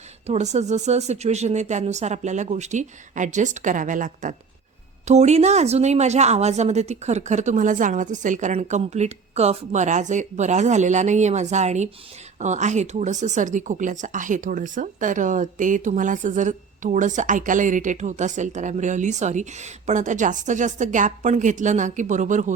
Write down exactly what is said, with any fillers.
थोडंसं जसं सिच्युएशन आहे त्यानुसार आपल्याला गोष्टी ॲडजस्ट कराव्या लागतात. थोडी ना अजूनही माझ्या आवाजामध्ये ती खरखर तुम्हाला जाणवत असेल, कारण कम्प्लीट कफ बरा जे बरा झालेला नाही आहे माझा आणि आहे थोडंसं सर्दी खोकल्याचं आहे थोडंसं. तर ते तुम्हाला असं जर थोडंसं ऐकायला इरिटेट होत असेल तर आय एम रिअली सॉरी. पण आता जास्त जास्त गॅप पण घेतलं ना की बरोबर होत